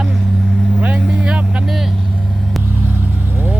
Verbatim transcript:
แรงดีครับคันนี้โอ้